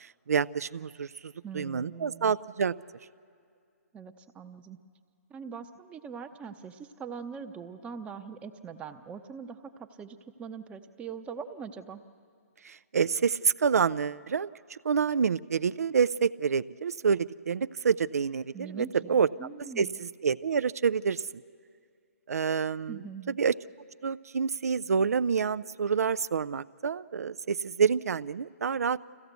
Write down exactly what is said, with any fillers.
Bu yaklaşım huzursuzluk duymanı da Hımm. azaltacaktır. Evet, anladım. Yani baskın biri varken sessiz kalanları doğrudan dâhil etmeden ortamı daha kapsayıcı tutmanın pratik bir yolu da var mı acaba? Eee, sessiz kalanlara küçük onay mimikleriyle destek verebilir, söylediklerine kısaca değinebilir ve tabii Mimikle. ortamda Hımm. sessizliğe de yer açabilirsin. Hı Emm, hı. tabii açık uçlu, kimseyi zorlamayan sorular sormak da, ııı, sessizlerin kendini daha rahat